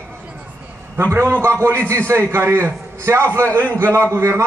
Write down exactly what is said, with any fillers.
împreună cu a poliției săi, care se află încă la guvernare,